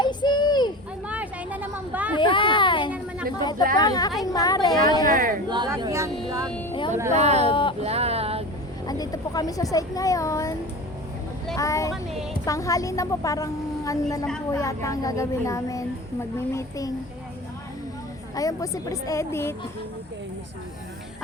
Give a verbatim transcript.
Daisy! Ay, Mars, ay na naman ba? Ayan. Ay na naman ako. Ito po ang aking mare. Vlogger. Vlog yan, vlog. Ayan po. Vlog. Andito po kami sa site ngayon. Ay, tanghali na po, parang ano na lang po yata ang gagawin namin. Magmi-meeting. Ayun po si Pris Edit.